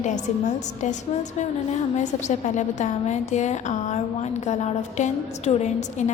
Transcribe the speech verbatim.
decimals decimals में उन्होंने हमें सबसे पहले बताया हुआ है there are one girl out of ten students in